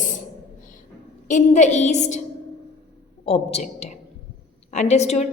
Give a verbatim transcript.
in the east object. Understood?